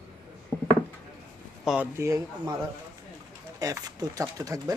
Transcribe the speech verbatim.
পাওয়ার দিয়ে মারা F two চাপতে থাকবেন।